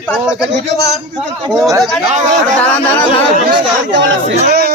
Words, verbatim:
দাঁড়ান দাঁড়ান দাঁড়ান